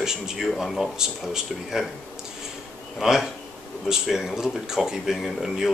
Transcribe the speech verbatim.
you are not supposed to be having. And I was feeling a little bit cocky, being a, a new